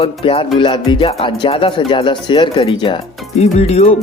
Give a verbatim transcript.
और प्यार दुलार दीजा और ज्यादा से ज्यादा शेयर करी जा। ये वीडियो